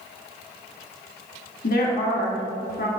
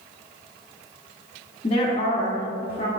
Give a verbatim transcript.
There are, from